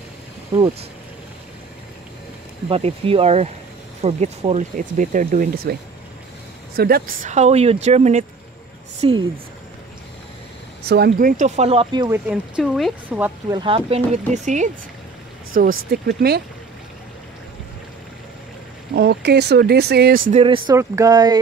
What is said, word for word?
roots. But if you are forgetful, it's better doing this way. So that's how you germinate seeds. So I'm going to follow up you within two weeks what will happen with the seeds. So stick with me. Okay, so this is the result, guys.